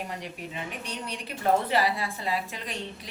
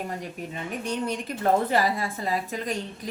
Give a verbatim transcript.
అని చెప్పిరండి. దీని మీదకి బ్లౌజ్ అసలు యాక్చువల్గా ఇట్లా